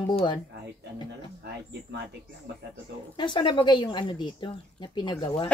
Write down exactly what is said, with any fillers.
buwan. Kahit ano na lang, kahit jetmatic lang, basta totoo. Nasaan na bagay yung ano dito, na pinagawa?